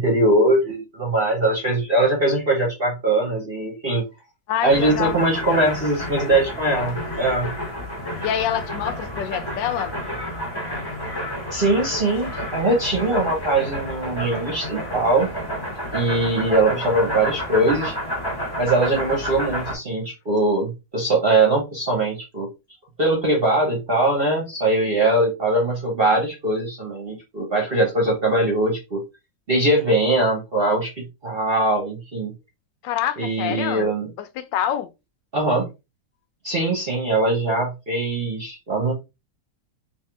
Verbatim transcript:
interior e tudo mais. Ela, fez, ela já fez uns projetos bacanas, e enfim. Ai, às vezes eu com umas conversas, assim, umas ideias com ela. É. E aí ela te mostra os projetos dela? Sim, sim. Ela tinha uma página no Insta e tal. E ela postava várias coisas. Mas ela já me mostrou muito, assim, tipo, pessoal, é, não pessoalmente, tipo, pelo privado e tal, né? Só eu e ela e tal. Ela mostrou várias coisas também, tipo, vários projetos que ela já trabalhou, tipo, desde evento, a hospital, enfim. Caraca, e... sério? Hospital? Aham. Uhum. Sim, sim, ela já fez lá no